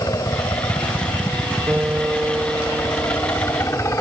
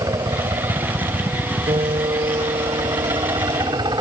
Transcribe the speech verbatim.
(no speech)